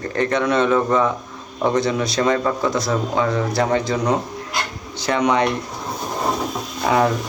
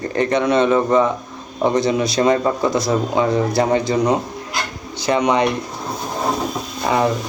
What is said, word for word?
এই কারণে হলো ওর জন্য সেমাই পাক করতেছে জামাইয়ের জন্য সেমাই আর